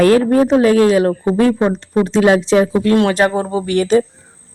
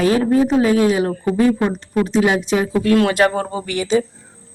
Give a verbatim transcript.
ভাইয়ের বিয়ে তো লেগে গেল, খুবই ফুর্তি লাগছে আর খুবই মজা করব বিয়েতে।